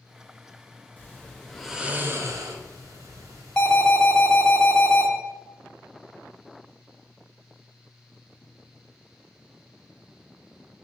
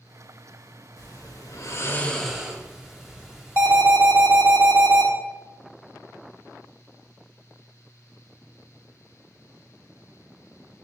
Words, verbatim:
(no speech)